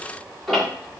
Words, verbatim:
(no speech)